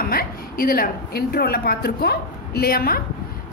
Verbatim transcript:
நம்ம இதில் இன்ட்ரோவில் பார்த்துருக்கோம் இல்லையாம்மா?